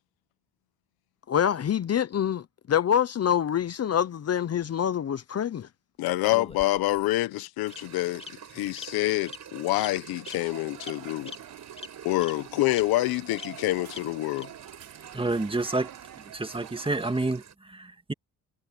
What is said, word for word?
Well, he didn't. There was no reason other than his mother was pregnant. Not at all, Bob. I read the scripture that he said why he came into the world. Quinn, why you think he came into the world? Uh, just like, just like you said. I mean,